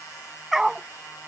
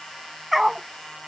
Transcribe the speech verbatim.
(no speech)